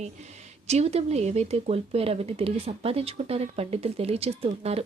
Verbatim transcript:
జీవితంలో ఏవైతే కోల్పోయారో అవన్నీ తిరిగి సంపాదించుకుంటారని పండితులు తెలియజేస్తూ ఉన్నారు.